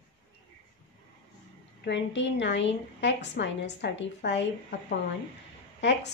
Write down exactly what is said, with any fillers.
twenty-nine x minus thirty-five upon x